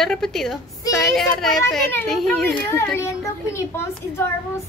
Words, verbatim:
¿Repetido? Sí, ¿se acuerdan que en el otro video de Abriendo Pinipons y Doorables